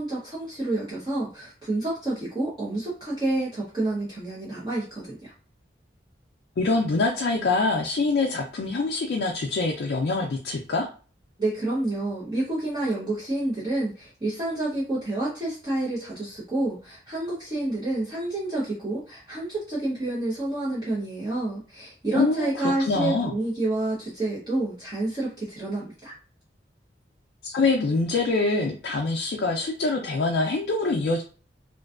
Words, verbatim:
적 성취로 여겨서 분석적이고 엄숙하게 접근하는 경향이 남아있거든요. 이런 문화 차이가 시인의 작품 형식이나 주제에도 영향을 미칠까? 네, 그럼요. 미국이나 영국 시인들은 일상적이고 대화체 스타일을 자주 쓰고 한국 시인들은 상징적이고 함축적인 표현을 선호하는 편이에요. 이런 오, 차이가 시의 그렇구나. 분위기와 주제에도 자연스럽게 드러납니다. 사회 문제를 담은 시가 실제로 대화나 행동으로 이어지는